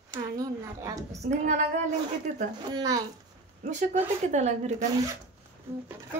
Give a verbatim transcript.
नेणार आहे अभ्यास. धिंगाणा घालेन की तिथं? नाही, मी शिकवते की त्याला घरी का नाही.